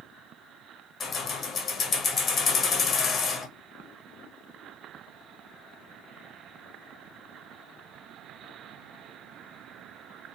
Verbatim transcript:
(no speech)